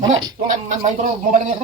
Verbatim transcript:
Mama, yung may may ko mobile niya.